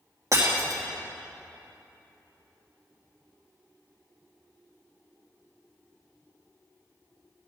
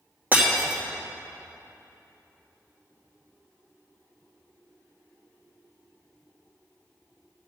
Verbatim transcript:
(no speech)